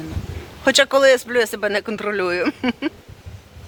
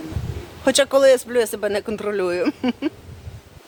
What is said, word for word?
Хоча коли я сплю, я себе не контролюю.